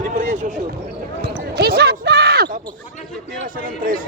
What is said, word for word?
Hindi pa rin siya shoot. I-shot na! Tapos, itira siya ng tres.